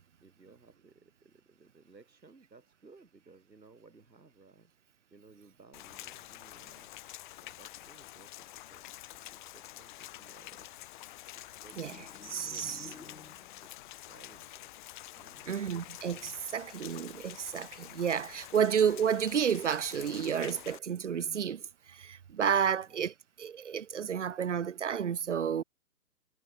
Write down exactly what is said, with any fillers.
If you have the, the, the, the election, that's good because you know what you have, right? You know your value, your opinion. So that's really important because it sets something tomorrow. So you can be really opinion, which is great. Mhm. Exactly, exactly. Yeah. What you what you give actually you're expecting to receive, but it it doesn't happen all the time. So